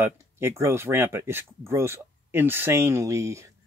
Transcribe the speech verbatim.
uh, it grows rampant. It grows insanely